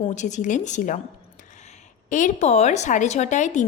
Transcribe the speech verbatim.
পৌঁছেছিলেন শিলং। এরপর সাড়ে ছটায় তিনি